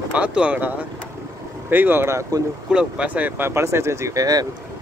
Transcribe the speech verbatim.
பார்த்து வாங்கடா, பெய் வாங்கடா, கொஞ்சம் கூட பழசாக பழசாக வச்சுக்கிட்டு